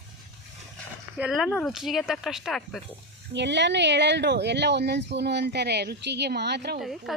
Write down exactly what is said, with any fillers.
ಎಲ್ಲನೂ ರುಚಿಗೆ ತಕ್ಕಷ್ಟು ಹಾಕಬೇಕು. ಎಲ್ಲನೂ ಹೇಳಲ್ರು, ಎಲ್ಲ ಒಂದೊಂದು ಸ್ಪೂನು ಅಂತಾರೆ, ರುಚಿಗೆ ಮಾತ್ರ